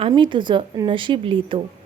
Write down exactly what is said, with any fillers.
आम्ही तुझं नशीब लिहितो.